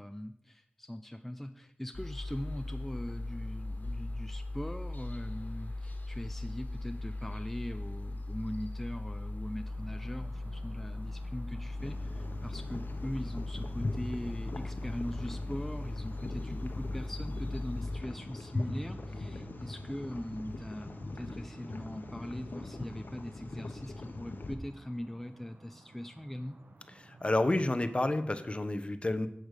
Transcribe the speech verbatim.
hem, sentir comme ça. Est-ce que justement autour, heu, du du du sport, hem, tu as essayé peut-être de parler au au moniteur, heu, ou au maître nageur en fonction de la discipline que tu fais? Parce qu'eux, ils ont ce côté expérience du sport, ils ont peut-être eu beaucoup de personnes, peut-être dans des situations similaires. Est-ce que, hem, tu as peut-être essayé de leur en parler, de voir s'il y avait pas des exercices qui pourraient peut-être améliorer ta ta situation également? Alors oui, j'en ai parlé parce que j'en ai vu tel